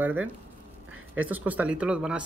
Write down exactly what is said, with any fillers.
Recuerden, estos costalitos los van a